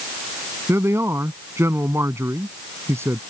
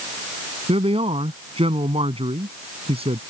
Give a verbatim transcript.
"Here they are, General Marjorie," he said